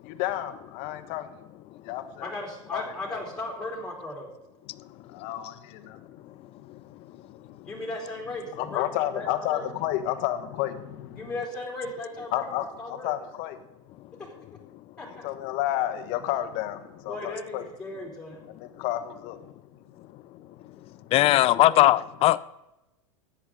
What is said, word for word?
You down? I ain't talking to you. The opposite. I gotta, I, I gotta stop burning my car though. I don't hear nothing. Give me that same race. I'm, I'm talking. I'm talking to Clay. I'm talking to Clay. Give me that same race. Next time. I'm, I'm, I'm talking to Clay. He told me a lie. Your car's down. So Clay, that nigga's scary, son. That nigga car was up. Damn, I thought. I,